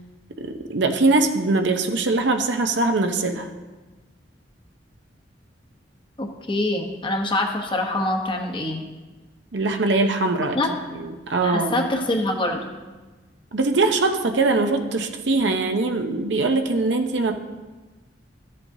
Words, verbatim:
لا، في ناس ما بيغسلوش اللحمة، بس احنا الصراحة بنغسلها. اوكي، انا مش عارفة بصراحة ماما بتعمل ايه. اللحمة اللي هي الحمراء دي. انا حاساها اه. بتغسلها برضو. بتديها شطفة كده، المفروض تشطفيها يعني. بيقولك ان انتي ما